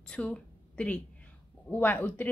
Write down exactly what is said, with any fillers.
two, three. one, three.